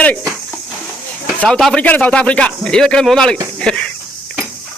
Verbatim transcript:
south Africa south Africa ഇതൊക്കെ മൂന്നാള്